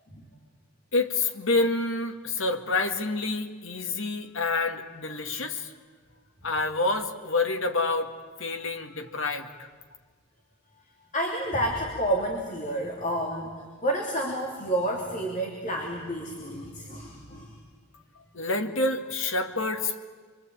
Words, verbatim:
It's been surprisingly easy and delicious. I was worried about feeling deprived. I think that's a common fear. Um, what are some of your favorite plant based meals? Lentil shepherd's